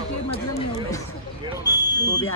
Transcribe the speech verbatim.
मतलब